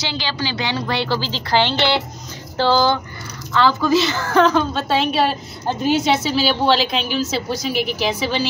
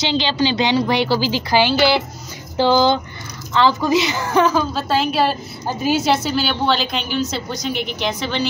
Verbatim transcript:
पूछेंगे, अपने बहन भाई को भी दिखाएंगे, तो आपको भी बताएंगे। और अदरीस जैसे मेरे अबू वाले खाएंगे, उनसे पूछेंगे कि कैसे बने।